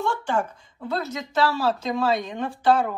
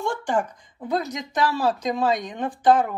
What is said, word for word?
Вот так выглядят томаты мои на втором